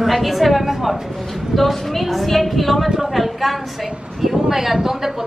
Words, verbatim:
Aquí se ve mejor. dos mil cien kilómetros de alcance y un megatón de potencia.